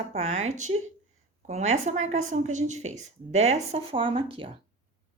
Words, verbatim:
parte com essa marcação que a gente fez, dessa forma aqui, ó.